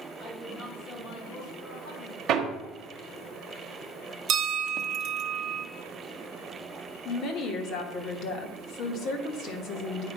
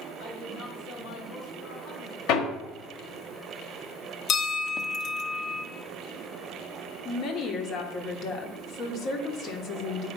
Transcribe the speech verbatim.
Many years after her death, some circumstances